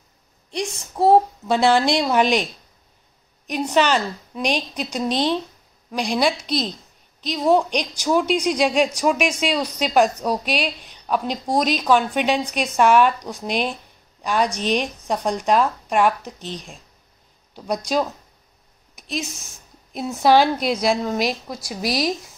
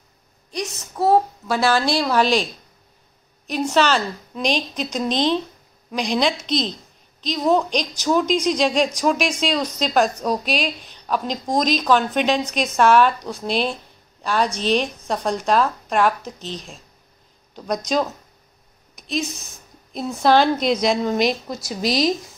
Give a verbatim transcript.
इसको बनाने वाले इंसान ने कितनी मेहनत की कि वो एक छोटी सी जगह, छोटे से उससे पास होके अपनी पूरी कॉन्फिडेंस के साथ उसने आज ये सफलता प्राप्त की है। तो बच्चों, इस इंसान के जन्म में कुछ भी